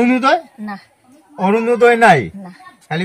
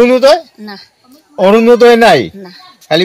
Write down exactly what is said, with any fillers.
অরুণোদয় না, অরুণোদয় নাই।